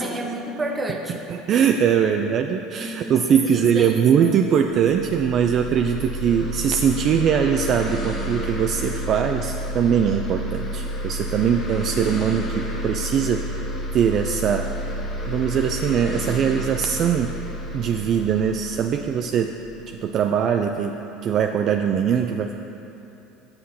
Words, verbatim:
ele é muito importante. É verdade. O Fix ele é muito importante, mas eu acredito que se sentir realizado com aquilo que você faz também é importante. Você também é um ser humano que precisa ter essa, vamos dizer assim, né, essa realização de vida, né? Saber que você tipo trabalha, que, que vai acordar de manhã, que vai